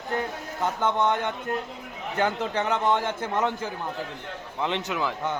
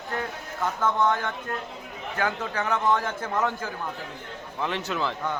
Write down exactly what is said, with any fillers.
কাতলা পাওয়া যাচ্ছে, জ্যান্ত ট্যাংরা পাওয়া যাচ্ছে, মালঞ্চর মাছ এগুলি। মালঞ্চর মাছ, হ্যাঁ।